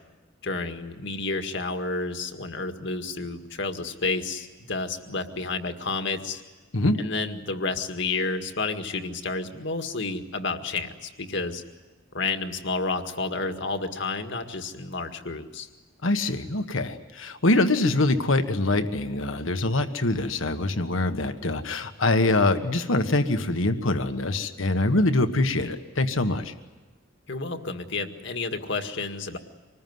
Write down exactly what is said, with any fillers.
during meteor showers, when Earth moves through trails of space dust left behind by comets. Hmm. And then the rest of the year, spotting a shooting star is mostly about chance because random small rocks fall to Earth all the time, not just in large groups. I see. Okay. Well, you know, this is really quite enlightening. Uh, there's a lot to this. I wasn't aware of that. Uh, I uh, just want to thank you for the input on this, and I really do appreciate it. Thanks so much. You're welcome. If you have any other questions about